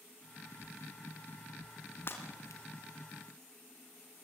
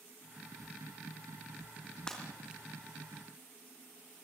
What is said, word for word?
(no speech)